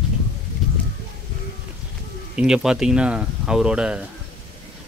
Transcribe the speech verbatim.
இங்கே பார்த்தீங்கன்னா அவரோட